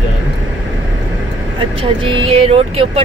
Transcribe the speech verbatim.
अच्छा जी, ये रोड के ऊपर